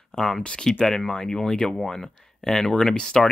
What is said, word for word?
Um, just keep that in mind. You only get one. And we're going to be starting